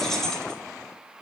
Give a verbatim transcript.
(no speech)